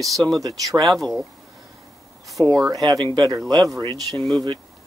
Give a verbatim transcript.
some of the travel for having better leverage and move it